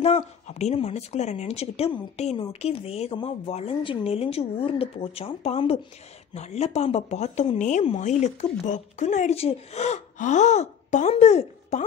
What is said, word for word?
தான் அப்படின்னு மனசுக்குள்ளார நினச்சிக்கிட்டு முட்டையை நோக்கி வேகமாக வளைஞ்சு நெளிஞ்சு ஊர்ந்து போச்சான் பாம்பு. நல்ல பாம்பை பார்த்தோன்னே மயிலுக்கு பக்குன்னு ஆயிடுச்சு. ஆ பாம்பு